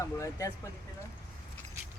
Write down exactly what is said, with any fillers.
त्याच पद्धतीनं